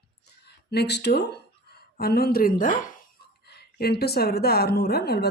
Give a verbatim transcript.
next ಹನ್ನೊಂದರಿಂದ ಎಂಟು ಸಾವಿರದ ಆರುನೂರ ನಲ್ವತ್ತ